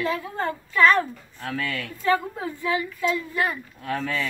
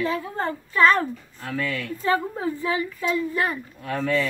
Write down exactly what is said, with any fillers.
Amén. Amén.